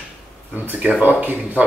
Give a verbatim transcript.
them together, keeping close.